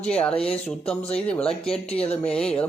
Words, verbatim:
அறையை சுத்தம் செய்து விளக்கேற்றியதுமே